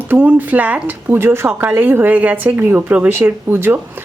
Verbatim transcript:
নতুন ফ্ল্যাট পুজো সকালেই হয়ে গেছে, গৃহপ্রবেশের পুজো।